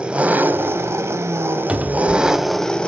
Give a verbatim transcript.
(no speech)